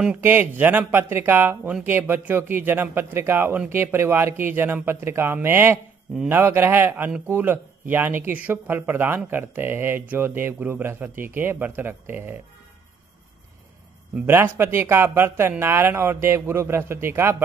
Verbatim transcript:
उनके जन्म पत्रिका, उनके बच्चों की जन्म पत्रिका, उनके परिवार की जन्म पत्रिका में नवग्रह अनुकूल यानी कि शुभ फल प्रदान करते हैं जो देवगुरु बृहस्पति के व्रत रखते हैं। बृहस्पति का व्रत नारायण और देवगुरु बृहस्पति का